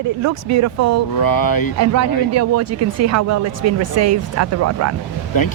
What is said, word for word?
It looks beautiful. Right. And right, right here in the awards, you can see how well it's been received at the Rod Run. Thank you.